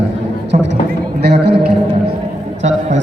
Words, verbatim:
처음부터 내가 끊을게. 자,